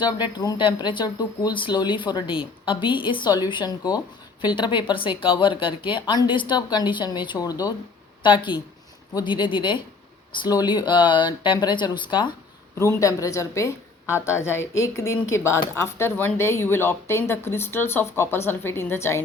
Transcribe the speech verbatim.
observed at room temperature to cool slowly for a day। अभी इस solution को filter paper से cover करके अनडिस्टर्ब कंडीशन में छोड़ दो ताकि वो धीरे धीरे स्लोली टेम्परेचर उसका रूम टेम्परेचर पे आता जाए। एक दिन के बाद after one day you will obtain the crystals of copper sulphate in the China.